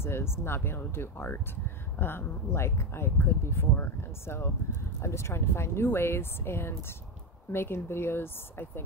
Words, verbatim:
is not being able to do art um, like I could before, and so I'm just trying to find new ways, and making videos I think